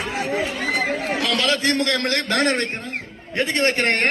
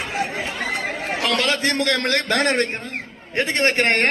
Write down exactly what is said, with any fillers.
பல திமுக MLA banner வைக்கிறான். எதுக்கு வைக்கிறாங்க?